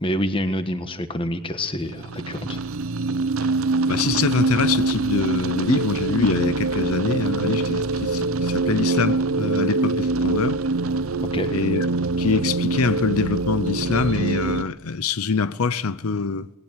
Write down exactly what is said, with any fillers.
Mais oui, il y a une autre dimension économique assez récurrente. Bah, si ça t'intéresse, ce type de, de livre, j'ai lu il y a quelques années un livre qui, qui s'appelait l'Islam euh, à l'époque des profondeurs, okay. et euh, qui expliquait un peu le développement de l'islam et euh, sous une approche un peu